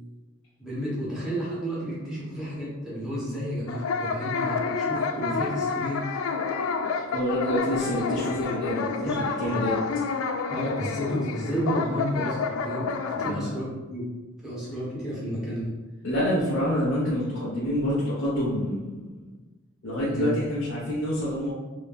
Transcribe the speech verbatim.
بالمتر، وتخيل لحد دلوقتي بيكتشفوا فيه حاجات اللي هو ازاي يا جماعه، طب يا جماعه شوف ريفرس ليه. هو لغاية دلوقتي لسه بيكتشفوا فيه حاجات، في حاجات اه بس انتوا ازاي بقى في اسرار في اسرار كتيره في المكان ده. لا الفراعنة زمان كانوا متقدمين برضه تقدم لغاية دلوقتي احنا مش عارفين نوصل هم